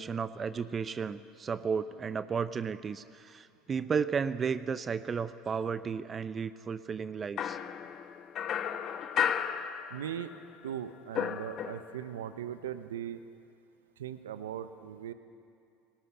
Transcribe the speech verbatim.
of education, support, and opportunities, people can break the cycle of poverty and lead fulfilling lives. Me too, and uh, I feel motivated. The think about where